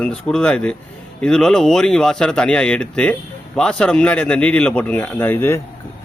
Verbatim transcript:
இந்த ஸ்க்ரூ தான் இது. இதில் உள்ள ஓரிங் வாசரை தனியாக எடுத்து வாசரை முன்னாடி அந்த நீடியில் போட்டுருங்க. அந்த இது